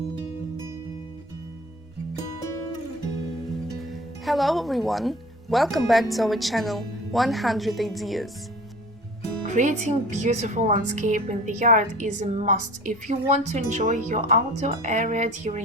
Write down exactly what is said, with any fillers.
Hello everyone, welcome back to our channel one hundred Ideas. Creating beautiful landscape in the yard is a must if you want to enjoy your outdoor area during